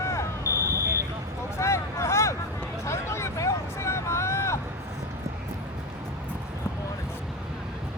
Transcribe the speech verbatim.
紅色，阿香，搶都要俾紅色啊嘛！